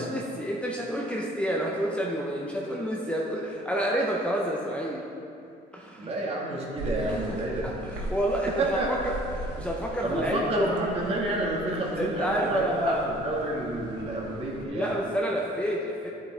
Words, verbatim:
ميسي، انت مش هتقول كريستيانو، هتقول ساديو ماني، مش هتقول ميسي، هتقول انا قريتك خلاص يا اسماعيل. لا يا عم مش كده يعني، والله انت مش هتفكر مش هتفكر في اللعيبه. اتفضل محمد نبي يعني، انت عارف انا الدوري الامريكي. لا بس انا لفيت